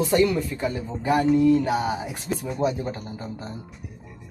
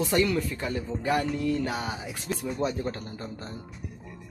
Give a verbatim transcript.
Sasa hivi mmefika level gani na experience imekuwaje kwa talanta mtaani?